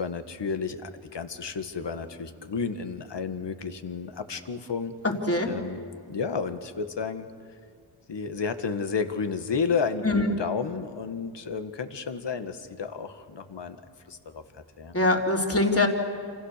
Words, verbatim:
War natürlich die ganze Schüssel war natürlich grün in allen möglichen Abstufungen. Okay. Ähm, ja, und ich würde sagen, sie sie hatte 'ne sehr grüne Seele, einen grünen Mhm. Daumen und, ähm, könnte schon sein, dass sie da auch noch mal 'n Einfluss darauf hatte, ja. Ja, das klingt ja